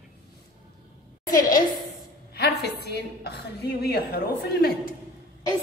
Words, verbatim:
الاس حرف السين اخليه ويا حروف المد.